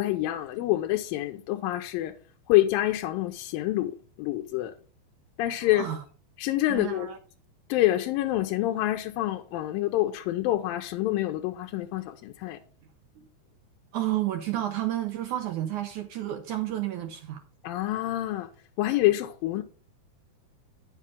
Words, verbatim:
不太一样了。就我们的咸的话是会加一勺那种咸卤卤子，但是深圳的那种、哦、对啊，深圳那种咸豆花是放往那个豆纯豆花什么都没有的豆花上面放小咸菜。哦，我知道他们就是放小咸菜是这个江浙那边的吃法啊，我还以为是湖